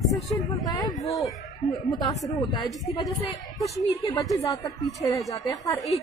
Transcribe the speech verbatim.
sexual होता है वो मुतासर होता है, जिसकी वजह से कश्मीर के बच्चे ज़्यादातर पीछे रह जाते हैं हर एक